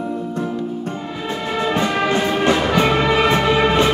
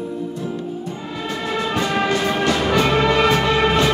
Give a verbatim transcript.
(no speech)